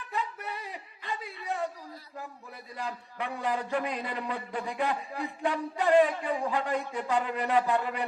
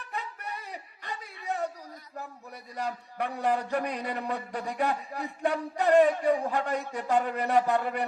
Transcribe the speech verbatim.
বলে দিলাম বাংলার জমিনের মধ্য থেকে ইসলাম তারে কেউ হটাইতে পারবে না পারবে